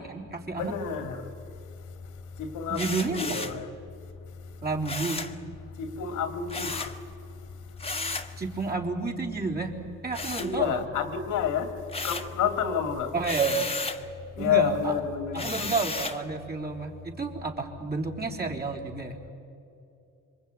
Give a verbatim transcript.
Kafe apa? Cipung Abu. Judulnya Lambu. Cipung Abu. Cipung Abu itu judulnya? Eh aku baru tahu. Iya, adiknya ya. Nonton kamu kan? Oh iya. Enggak, ya, aku, aku baru tahu kalau ada film. Itu apa? Bentuknya serial juga ya?